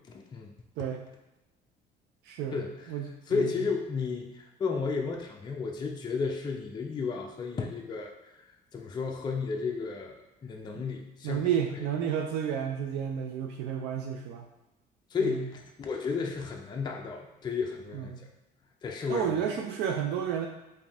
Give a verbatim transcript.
嗯，对，是，对，我就所以其实你问我有没有躺平，我其实觉得是你的欲望和你的这个怎么说和你的这个你的能力相能力、匹配。能力和资源之间的这个匹配关系是吧？所以我觉得是很难达到，对于很多人来讲，在社会那我觉得上。是不是很多人